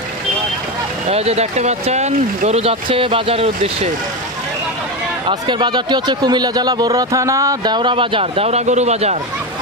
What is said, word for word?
এই যে দেখতে পাচ্ছেন গরু যাচ্ছে বাজারের উদ্দেশ্যে। আজকের বাজারটি হচ্ছে কুমিল্লা জেলা বরুড়া থানা দেওরা বাজার, দেওরা গরু বাজার।